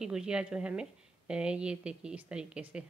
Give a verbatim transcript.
की गुजिया जो है मैं ये देखिए इस तरीके से